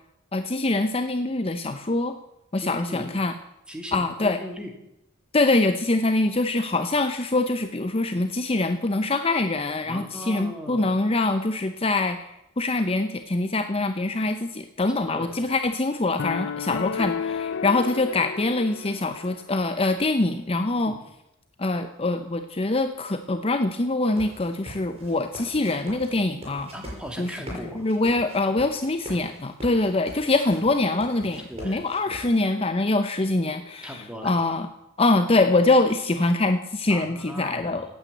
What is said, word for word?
呃机器人三定律的小说，我小时候喜欢看。啊，机器人三对。定律。对对，有机器人三定律，就是好像是说，就是比如说什么机器人不能伤害人，然后机器人不哦，能让就是在不伤害别人前前提下，不能让别人伤害自己，等等吧，我记不太清楚了，反正小时候看的。然后他就改编了一些小说，呃呃电影，然后呃呃，我觉得可我不知道你听说过那个就是我机器人那个电影吗？啊，我好像就是看过。是威尔呃威尔史密斯演的，对对对，就是也很多年了那个电影，没有是二十年，反正也有十几年。差不多了。啊、嗯，对，我就喜欢看机器人题材啊。的。